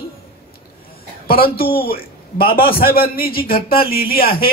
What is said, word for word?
परंतु बाबासाहेबांनी जी घटना लिहिली आहे